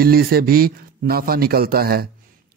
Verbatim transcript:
बिल्ली से भी नाफा निकलता है।